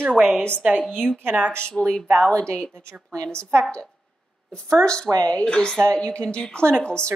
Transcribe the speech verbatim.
ways that you can actually validate that your plan is effective. The first way is that you can do clinical surveys.